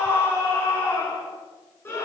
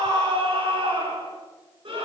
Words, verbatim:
(no speech)